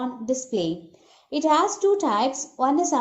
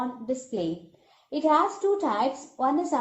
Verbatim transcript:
on display. It has two types. One is